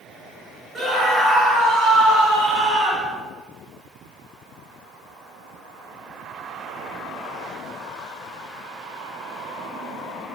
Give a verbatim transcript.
(no speech)